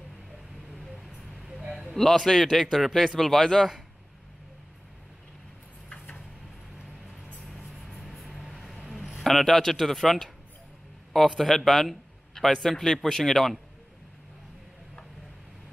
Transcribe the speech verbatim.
Lastly, you take the replaceable visor. And attach it to the front of the headband by simply pushing it on.